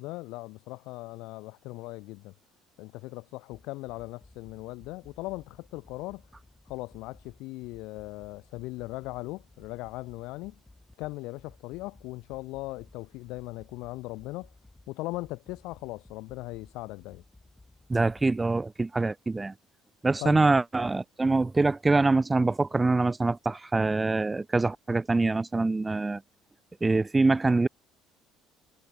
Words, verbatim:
ده لا بصراحة أنا بحترم رأيك جدا. أنت فكرك صح، وكمل على نفس المنوال ده، وطالما أنت خدت القرار خلاص ما عادش فيه آه، سبيل للرجعة له الرجعة عنه يعني. كمل يا باشا في طريقك، وإن شاء الله التوفيق دايما هيكون من عند ربنا، وطالما أنت بتسعى خلاص ربنا هيساعدك دايما. ده اكيد، اه اكيد حاجه اكيده يعني. بس طيب. انا زي ما قلت لك كده، انا مثلا بفكر ان انا مثلا افتح آه، كذا حاجه تانية مثلا. آه، في مكان